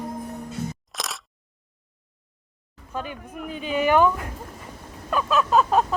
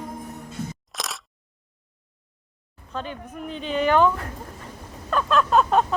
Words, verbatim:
다리 무슨 일이에요?